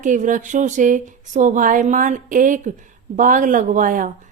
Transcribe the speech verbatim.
के वृक्षों से शोभायमान एक बाग लगवाया।